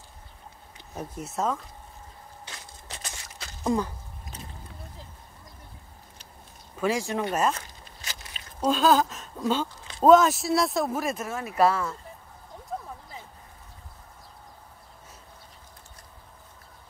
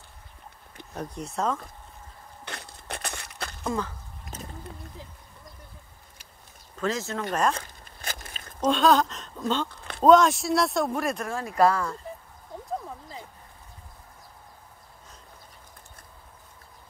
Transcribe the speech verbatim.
여기서 엄마 보내주는 거야? 우와, 뭐? 우와, 신났어. 물에 들어가니까. 엄청 많네.